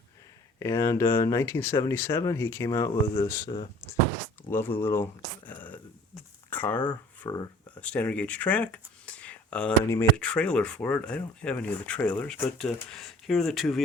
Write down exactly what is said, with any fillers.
And uh, nineteen seventy-seven, he came out with this uh, lovely little uh, car for a standard gauge track, uh, and he made a trailer for it. I don't have any of the trailers, but uh, here are the two vehicles.